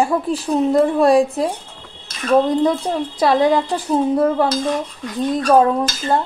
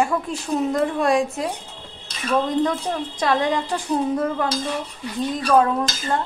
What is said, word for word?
দেখো কি সুন্দর হয়েছে। গোবিন্দ চালের একটা সুন্দর গন্ধ, ঘি, গরম মশলা।